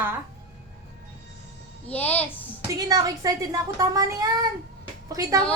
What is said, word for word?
Ah? Yes. Sige na ako, excited na ako. Tama na yan. Pakita mo.